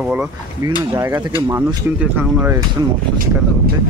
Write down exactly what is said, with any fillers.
বলো বিভিন্ন জায়গা থেকে মানুষ কিন্তু এখানে ওনারা এসেছেন মৎস্য শিকার করতে।